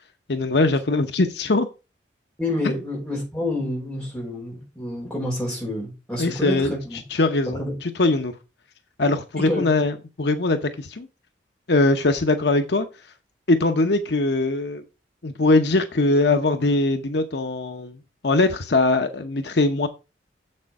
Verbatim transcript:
Et donc voilà, j'ai répondu à votre question. Oui, mais, mais ça, on, on se, on commence à se, à se Oui, connaître. c'est, tu, tu as raison. Tutoyons-nous. Alors, pour répondre Tutoie-moi. à, pour répondre à ta question, euh, je suis assez d'accord avec toi, étant donné que on pourrait dire que avoir des, des notes en, en lettres, ça mettrait moins.